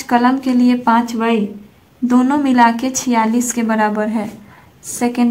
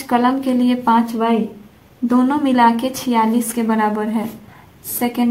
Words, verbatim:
कलम के लिए पाँच वाई दोनों मिला के छियालीस के बराबर है। सेकेंड